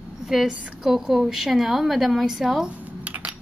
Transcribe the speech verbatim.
this Coco Chanel Madame Moiselle